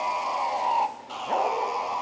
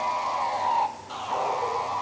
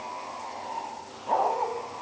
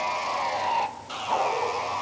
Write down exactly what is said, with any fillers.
(no speech)